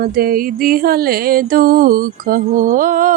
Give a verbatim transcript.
दे दिहले दुख हो।